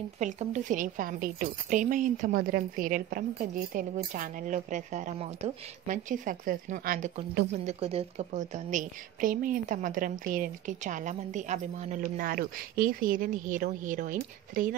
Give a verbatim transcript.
Welcome to cine family two. ప్రేమ ఎంత మధురం serial ప్రముఖ జీ తెలుగు ఛానల్లో ప్రసారం అవుతూ మంచి సక్సెస్ను అందుకుంటూ ముందుకు దూసుకుపోతుంది. ప్రేమ ఎంత మధురం సీరియల్కి చాలామంది అభిమానులు ఉన్నారు. ఈ సీరియల్ హీరో హీరోయిన్ శ్రీరామ్